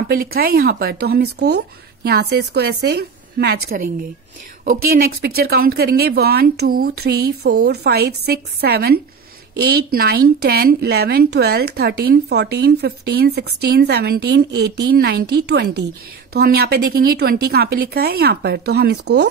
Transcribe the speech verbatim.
पे लिखा है यहाँ पर, तो हम इसको यहाँ से इसको ऐसे मैच करेंगे। ओके, नेक्स्ट पिक्चर काउंट करेंगे। One two three four five six seven eight nine ten eleven twelve thirteen fourteen fifteen sixteen seventeen eighteen nineteen twenty. तो हम यहाँ पे देखेंगे ट्वेंटी कहाँ पे लिखा है, यहाँ पर, तो हम इसको